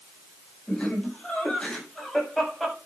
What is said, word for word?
(no speech)